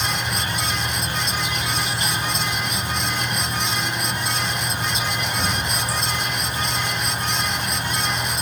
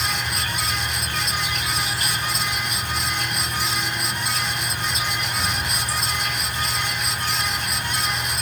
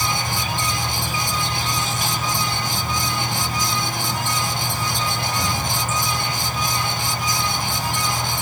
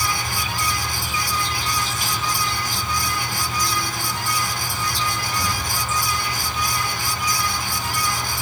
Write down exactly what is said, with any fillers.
(no speech)